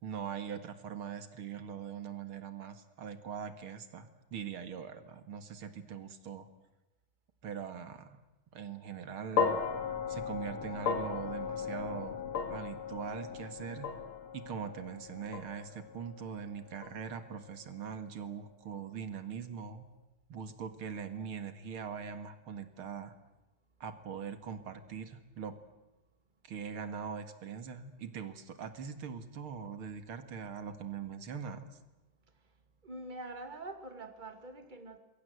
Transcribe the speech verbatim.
No hay otra forma de escribirlo de una manera más adecuada que esta, diría yo, ¿verdad? No sé si a ti te gustó, pero ah, en general se convierte en algo demasiado habitual que hacer. Y como te mencioné, a este punto de mi carrera profesional, yo busco dinamismo, busco que la- mi energía vaya más conectada a poder compartir lo que he ganado de experiencia. ¿Y te gustó? ¿A ti sí te gustó dedicarte a lo que me mencionas? Me agradaba por la parte de que no